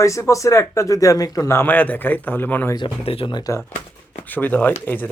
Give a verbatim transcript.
সাইসিপাসের একটা যদি আমি একটু নামায়া দেখাই তাহলে মনে হয় যে আপনাদের জন্য এটা সুবিধা হয়। এই যে